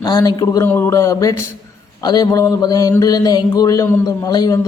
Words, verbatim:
நான் இன்றைக்கி கொடுக்குறவங்களுக்கு கூட அப்டேட்ஸ். அதே போல் வந்து பார்த்திங்கன்னா இன்றிலேருந்து எங்கள் ஊரில் வந்து மழை வந்து